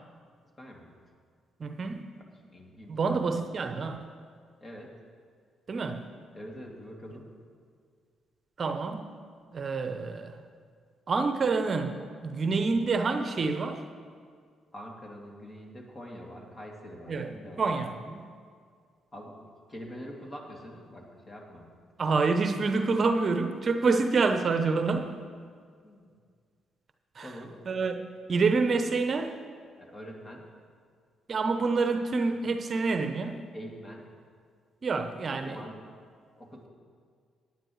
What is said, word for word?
İspanya mı? Hı hı. Bak şimdi im- Bu anda imkanı. basit geldi ha. Evet. Değil mi? Evet evet, dur bakalım. Tamam. Ee, Ankara'nın güneyinde hangi şehir var? Ankara'nın güneyinde Konya var. Kayseri var. Evet. Niğde var. Konya. Hı hı. Abi kelimeleri kullanmıyorsun değil mi? Bak şey yapma. Hayır, hiçbirini kullanmıyorum. Çok basit geldi sadece bana. Tamam. Ee, İrem'in mesleği ne? E, öğretmen. Ya ama bunların tüm hepsine ne deniyor? Eğitmen. Yok yani Okuma. Okut.